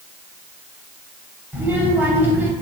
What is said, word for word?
Now, one